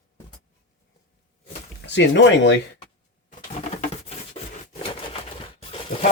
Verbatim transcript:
See, annoyingly,